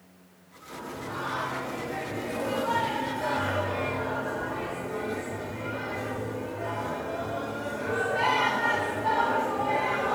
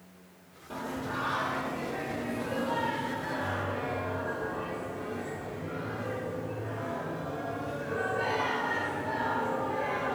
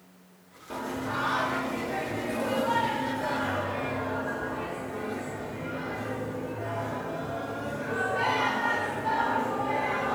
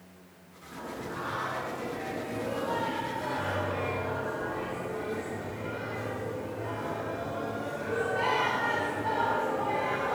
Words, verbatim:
(no speech)